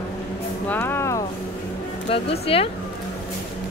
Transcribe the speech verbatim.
Wow, bagus ya.